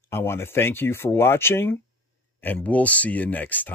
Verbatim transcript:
I want to thank you for watching, and we'll see you next time.